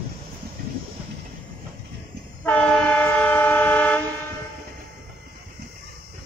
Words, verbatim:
(no speech)